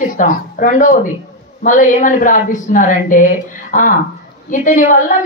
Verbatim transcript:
ఇస్తాం. రెండవది మళ్ళీ ఏమని ప్రార్థిస్తున్నారంటే, ఆ ఇతని వల్ల